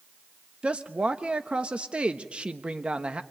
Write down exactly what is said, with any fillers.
Just walking across a stage, she'd bring down the ha-